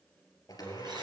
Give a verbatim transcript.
(no speech)